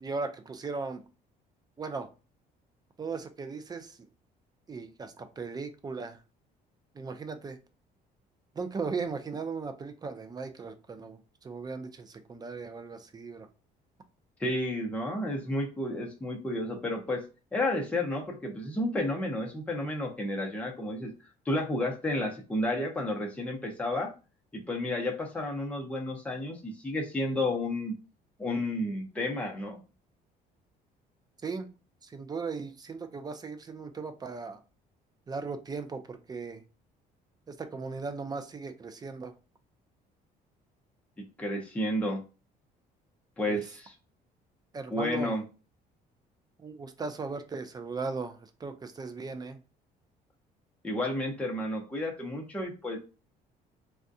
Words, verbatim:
Y ahora que pusieron, bueno, todo eso que dices y hasta película, imagínate, nunca me había imaginado una película de Minecraft cuando se me hubieran dicho en secundaria o algo así, bro. Sí, ¿no? Es muy, cu- es muy curioso, pero pues era de ser, ¿no? Porque pues es un fenómeno, es un fenómeno generacional, como dices, tú la jugaste en la secundaria cuando recién empezaba y pues mira, ya pasaron unos buenos años y sigue siendo un, un tema, ¿no? Sí, sin duda, y siento que va a seguir siendo un tema para largo tiempo porque esta comunidad nomás sigue creciendo. Y creciendo, pues Pues, hermano, bueno, un gustazo haberte saludado. Espero que estés bien, ¿eh? igualmente, hermano, cuídate mucho y pues